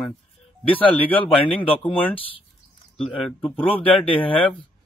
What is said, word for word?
These are legal binding documents uh, to prove that they have